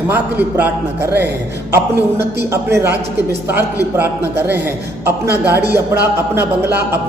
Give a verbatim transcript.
माँ के लिए प्रार्थना कर रहे हैं, अपनी उन्नति, अपने राज्य के विस्तार के लिए प्रार्थना कर रहे हैं, अपना गाड़ी, अपना अपना बंगला,